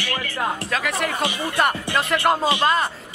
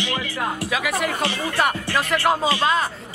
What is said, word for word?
Yo que sé, hijo puta, no sé cómo va.